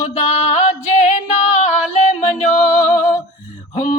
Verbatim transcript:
दा जे नाल मञो